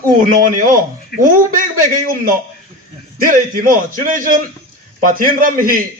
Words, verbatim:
uno ni o u bek bek ei um no dilei ti mo chulei chun pathin ram hi